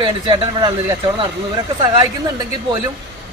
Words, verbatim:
വേണിച്ചേട്ടൻ ഇവിടെ നല്ലൊരു കച്ചവടം നടത്തുന്നു. ഇവരൊക്കെ സഹായിക്കുന്നുണ്ടെങ്കിൽ പോലും